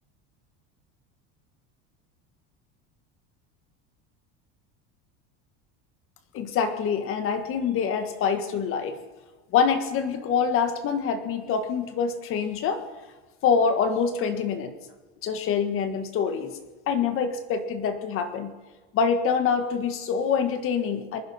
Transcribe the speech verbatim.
Exactly, and I think they add spice to life. One accidental call last month had me talking to a stranger for almost twenty minutes, just sharing random stories. I never expected that to happen, but it turned out to be so entertaining. I